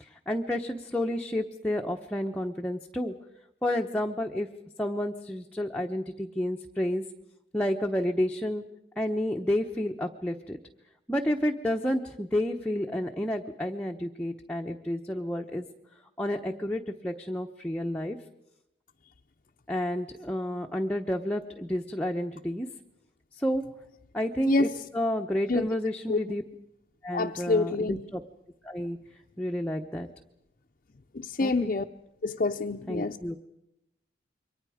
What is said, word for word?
And pressure slowly shapes their offline confidence too. For example, if someone's digital identity gains praise, like a validation, and they feel uplifted. But if it doesn't, they feel an inag- inadequate. And if digital world is on an accurate reflection of real life, and uh, underdeveloped digital identities. So I think it's Yes, a great conversation with you, and uh, this absolutely. topic I really like that. Same Okay, here, discussing. thank Yes. you.